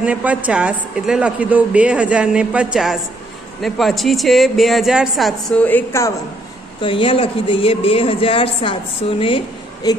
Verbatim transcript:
ને પચાસ એટલે લખી દઉં બે હજાર ને પચાસ ને પછી છે બે હજાર સાતસો એકાવન તો અહીંયા લખી દઈએ બે હજાર સાતસો ને